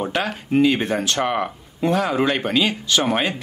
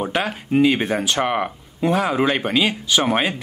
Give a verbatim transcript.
एउटा निवेदन छ। उहाँहरूलाई पनि समय